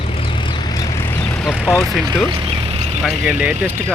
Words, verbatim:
పప్పు house into మనకి లేటెస్ట్గా